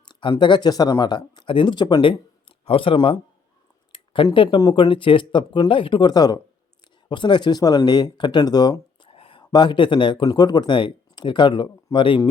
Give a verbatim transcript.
అంతగా చేస్తారన్నమాట. అది ఎందుకు చెప్పండి? అవసరమా? కంటెంట్ నమ్ముకొని చేసి తప్పకుండా హిట్ కొడతారు. వస్తున్నాయి సినిమాలండి కంటెంట్తో బాగా హిట్ అవుతున్నాయి, కొన్ని కోట్లు కొడుతున్నాయి రికార్డులు. మరి